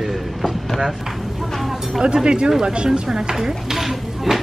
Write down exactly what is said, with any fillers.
Oh, did they do elections for next year?